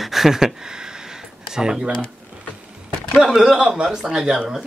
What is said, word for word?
Apa gimana? Belum, belum, baru setengah jam Mas.